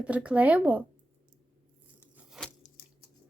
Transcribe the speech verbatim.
приклеїмо.